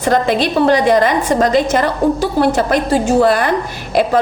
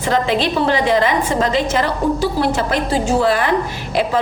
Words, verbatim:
Strategi pembelajaran sebagai cara untuk mencapai tujuan evaluasi